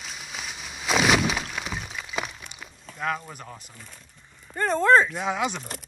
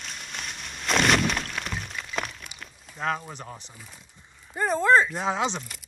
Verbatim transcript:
That was awesome. Dude, it worked. Yeah, that was a